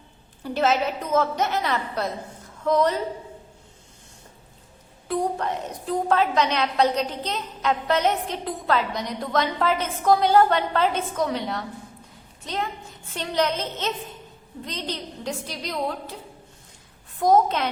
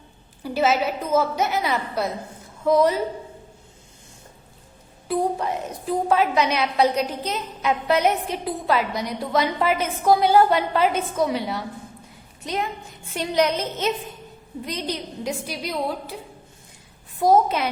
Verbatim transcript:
divide by two of the an apple. whole to two part बने Apple के, ठीक है, एप्पल है, इसके टू पार्ट बने, तो वन पार्ट इसको मिला, वन पार्ट इसको मिला, clear. Similarly if we distribute four candy